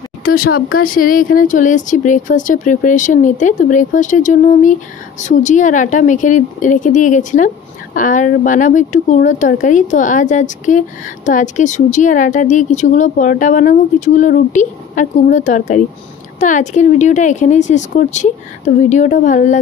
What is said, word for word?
তো সব কাজ সেরে এখানে চলে এসেছি ব্রেকফাস্টের প্রিপারেশন নিতে। তো ব্রেকফাস্টের জন্য আমি সুজি আর আটা মেখে রেখে দিয়ে গেছিলাম, আর বানাবো একটু কুমড়োর তরকারি। তো আজ আজকে তো আজকে সুজি আর আটা দিয়ে কিছুগুলো পরোটা বানাবো, কিছুগুলো রুটি আর কুমড়োর তরকারি। তো আজকের ভিডিওটা এখানেই শেষ করছি। তো ভিডিওটা ভালো লাগে